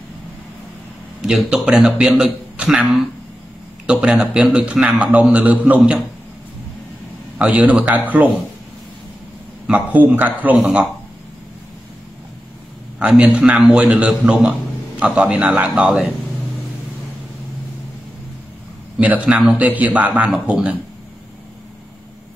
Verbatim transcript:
giờ tục bền là biến đôi năm tục bền là biến đôi năm mặc đông là lừa nôm chứ ở dưới nó một cái khung mặc hùm cái khung thằng ngọc ai miền nam môi là lừa nôm ở toàn miền là lạc đóเลยmiền nam nông tây kia bà ban mặc hùm này